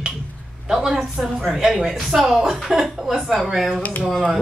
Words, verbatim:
Don't want to have to set off early. Anyway, so what's up, man? What's going on?